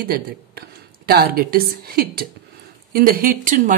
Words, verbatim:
that the target is hit. In the hit